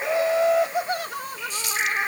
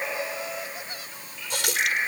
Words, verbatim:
(no speech)